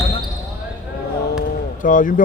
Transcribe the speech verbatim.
자, 윤병